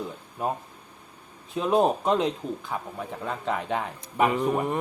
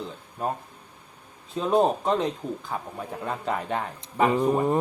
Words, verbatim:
เกิดเนาะเชื้อโรคก็เลยถูกขับออกมาจากร่างกายได้บางส่วน